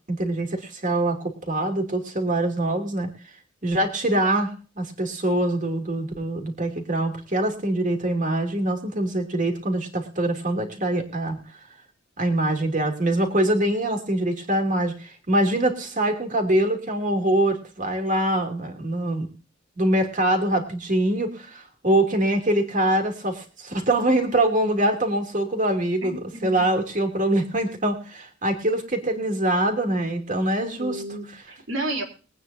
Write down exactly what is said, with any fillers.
inteligência artificial acoplada, todos os celulares novos, né? Já tirar as pessoas do, do, do, do background, porque elas têm direito à imagem, nós não temos direito, quando a gente está fotografando, a tirar a, a imagem delas. Mesma coisa, nem elas têm direito de tirar a imagem. Imagina, tu sai com cabelo, que é um horror, tu vai lá no, do mercado rapidinho, ou que nem aquele cara, só estava indo para algum lugar, tomou um soco do amigo, sei lá, eu tinha um problema, então aquilo fica eternizado, né? Então não é justo. Não, e eu